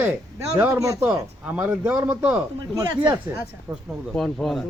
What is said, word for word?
দেওয়ার মতো, আমার দেওয়ার মতো তোমার কি আছে? প্রশ্ন কনফার্ম।